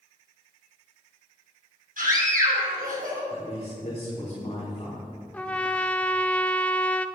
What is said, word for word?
At least this was my fun.